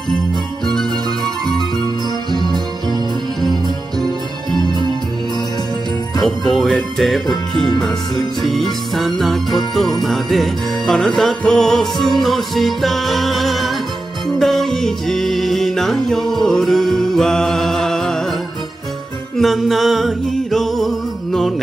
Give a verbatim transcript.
覚えておきます小さなことまであなたと過ごした大事な夜は七色のね